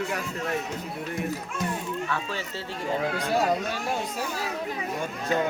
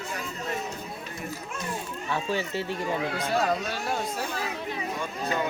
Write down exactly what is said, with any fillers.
আপু একটা দিকে